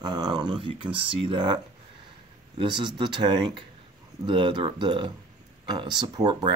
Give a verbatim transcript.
Uh, I don't know if you can see that. This is the tank, the the, the uh, support bracket.